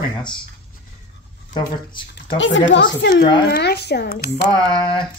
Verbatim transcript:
us. Don't, for, don't forget to subscribe. Mushrooms. Bye.